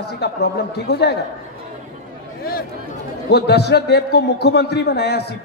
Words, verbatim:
का प्रॉब्लम ठीक हो जाएगा। वो दशरथ देव को मुख्यमंत्री बनाया